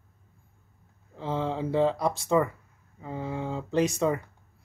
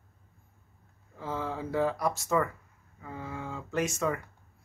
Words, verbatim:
uh, on the App Store, uh, Play Store.